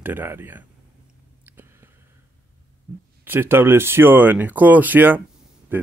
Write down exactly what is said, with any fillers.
literaria. Se estableció en Escocia